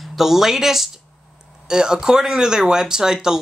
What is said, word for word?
The latest, uh, according to their website, the